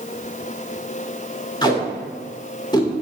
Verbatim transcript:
(no speech)